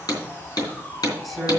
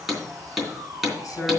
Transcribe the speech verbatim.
Sir